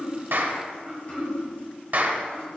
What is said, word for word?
(no speech)